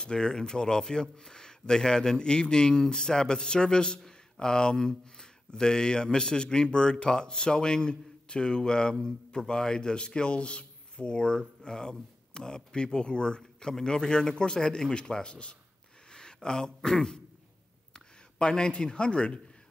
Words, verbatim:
there in Philadelphia. They had an evening Sabbath service. Um, they, uh, Missus Greenberg taught sewing to um, provide uh, skills for um, uh, people who were coming over here. And of course, they had English classes. Uh, by nineteen hundred,